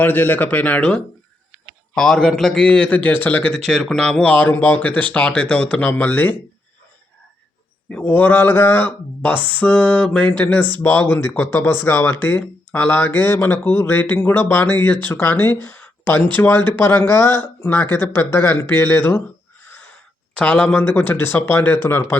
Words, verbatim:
Cover చేయలేకపోయినాడు. ఆరు గంటలకి అయితే జడ్చర్లకి అయితే చేరుకున్నాము. ఆరు బావుకి అయితే స్టార్ట్ అయితే అవుతున్నాం మళ్ళీ. ఓవరాల్గా బస్సు మెయింటెనెన్స్ బాగుంది, కొత్త బస్సు కాబట్టి. అలాగే మనకు రేటింగ్ కూడా బాగానే ఇవ్వచ్చు, కానీ పంచువాలిటీ పరంగా నాకైతే పెద్దగా అనిపించలేదు. చాలామంది కొంచెం డిసప్పాయింట్ అవుతున్నారు.